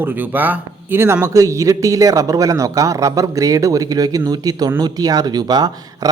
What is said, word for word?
നൂറ് രൂപ. ഇനി നമുക്ക് ഇരിട്ടിയിലെ റബ്ബർ വില നോക്കാം. റബ്ബർ ഗ്രേഡ് ഒരു കിലോയ്ക്ക് നൂറ്റി തൊണ്ണൂറ്റി ആറ് രൂപ.